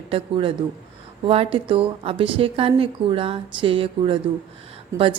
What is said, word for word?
పెట్టకూడదు. వాటితో అభిషేకాన్ని కూడా చేయకూడదు. భజ